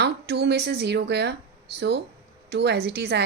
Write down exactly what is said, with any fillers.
to में से zero गया, सो टू एज इट इज़